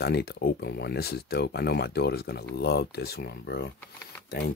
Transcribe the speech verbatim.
I need to open one. This is dope. I know my daughter's gonna love this one, bro. Thank